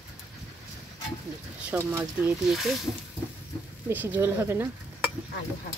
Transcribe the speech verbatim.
সব মাছ দিয়ে দিয়েছে, বেশি ঝোল হবে না, আলু হাফ